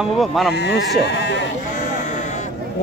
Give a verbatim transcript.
Mana mus